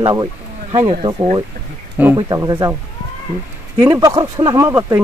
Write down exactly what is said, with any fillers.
Là vậy hai người tôi cô tôi coi chồng ra giàu. Thì nên bác khóc số nào mà bật